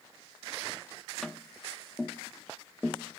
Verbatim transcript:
(no speech)